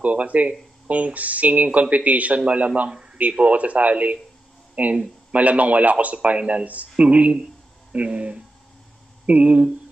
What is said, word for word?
ko. Kasi kung singing competition, malamang di po ako sasali. And malamang wala ako sa finals. Mm-hmm. Mm. Mm.